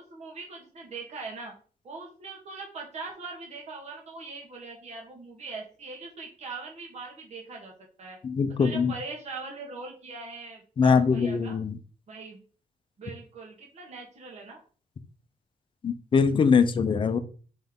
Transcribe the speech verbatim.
उस मूवी को जिसने देखा है ना, वो उसने उसको मतलब पचास बार भी देखा होगा ना, तो वो यही बोलेगा कि यार वो मूवी ऐसी है कि उसको इक्यावनवीं बार भी देखा जा सकता है। उसमें बिल्कुल। जो परेश रावल ने रोल किया है मैं भी भैया का, बोलूँगा। भाई बिल्कुल कितना नेचुरल है ना। बिल्कुल नेचुरल है यार वो।